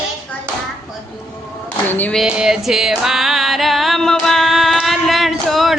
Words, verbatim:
વિનવે છે વારંવાર છોડ